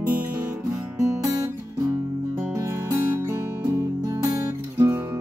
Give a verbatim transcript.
(no speech)